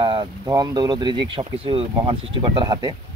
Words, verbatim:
ধন দৌলত রিজিক সবকিছু মহান সৃষ্টিকর্তার হাতে।